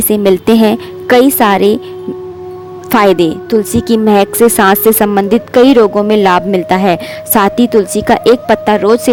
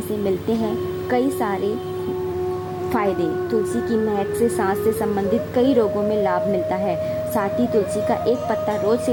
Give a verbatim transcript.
से मिलते हैं कई सारे फायदे। तुलसी की महक से सांस से संबंधित कई रोगों में लाभ मिलता है। साथ ही तुलसी का एक पत्ता रोज से